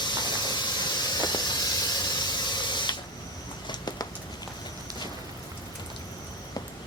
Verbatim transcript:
(no speech)